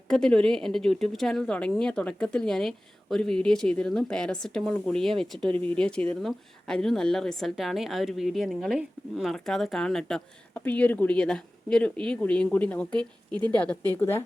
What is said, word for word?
തുടക്കത്തിലൊരു എൻ്റെ YouTube channel തുടങ്ങിയ തുടക്കത്തിൽ ഞാൻ ഒരു വീഡിയോ ചെയ്തിരുന്നു, പാരസെറ്റമോൾ ഗുളിക വെച്ചിട്ട് ഒരു വീഡിയോ ചെയ്തിരുന്നു. അതിനും നല്ല റിസൾട്ടാണ്. ആ ഒരു വീഡിയോ നിങ്ങൾ മറക്കാതെ കാണണം കേട്ടോ. അപ്പോൾ ഈ ഒരു ഗുളികത ഈ ഒരു ഈ ഗുളികയും കൂടി നമുക്ക് ഇതിൻ്റെ അകത്തേക്ക് ഇതാ